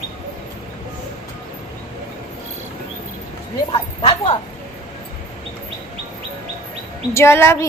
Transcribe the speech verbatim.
জলাভি